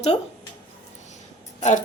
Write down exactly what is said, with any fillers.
তো আর